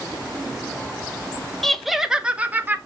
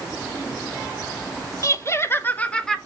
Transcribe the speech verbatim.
(no speech)